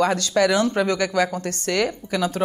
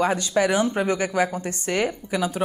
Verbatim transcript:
Guarda esperando para ver o que é que vai acontecer, porque naturalmente